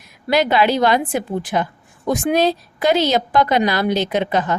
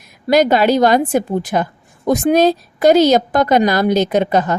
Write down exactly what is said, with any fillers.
मैं गाड़ीवान से पूछा। उसने करियप्पा का नाम लेकर कहा,